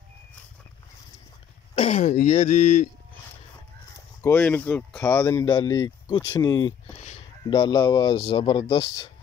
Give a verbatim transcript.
ये जी कोई इनको खाद नहीं डाली, कुछ नहीं डाला हुआ, ज़बरदस्त